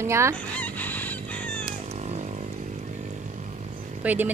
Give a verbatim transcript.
Nya. Pwede